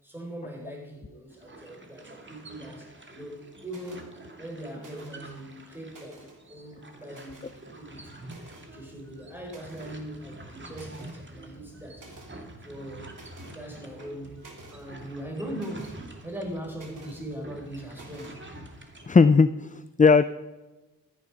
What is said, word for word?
Someone might like it, you know, and there, there are some people that, you know, even when they are pregnant, they will take their own life to put it to social media. I personally have been very much against that for that's my own. And I don't know whether you have something to say about this as well. Yeah,